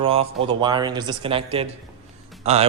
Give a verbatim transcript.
off. Oh, the wiring is disconnected. Uh,